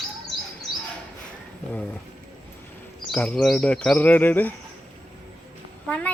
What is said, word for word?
కర్రడు కర్రడు